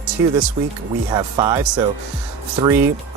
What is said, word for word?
Two this week, we have five, so three